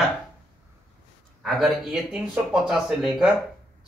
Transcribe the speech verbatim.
अगर ये तीन सौ पचास से लेकर